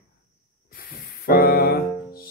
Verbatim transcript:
Fa,